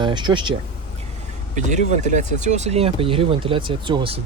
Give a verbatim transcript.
Що ще? Підігрів вентиляція цього сидіння, підігрів вентиляція цього